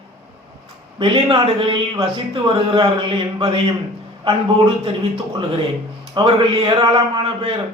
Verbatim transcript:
வெளிநாடுகளில் வசித்து வருகிறார்கள் என்பதையும் அன்போடு தெரிவித்துக் கொள்கிறேன். அவர்கள் ஏராளமான பேர்